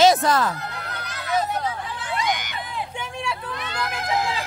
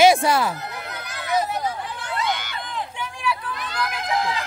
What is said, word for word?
Esa.